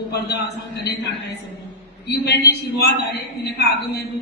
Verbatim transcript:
पर्दा असां कॾहिं ठाराए सघूं। इहो पंहिंजी शुरूआत आहे, हिन खां अॻु में